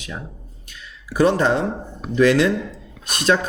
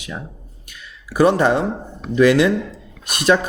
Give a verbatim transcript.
그런 다음 뇌는 시작하는